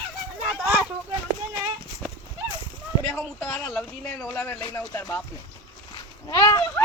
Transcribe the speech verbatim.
બે હમ ઉતાર લવજી ને ઓલા ને લઈને ઉતાર બાપ ને